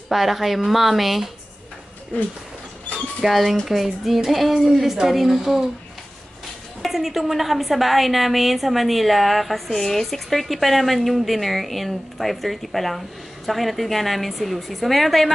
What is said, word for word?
Para kay Mami. Mm. Galing kay Dean. Ay, ayan yung Listerine po. Nandito muna kami sa bahay namin sa Manila kasi six thirty pa naman yung dinner and five thirty pa lang. Tsaka kinatid nga namin si Lucy. So, meron tayong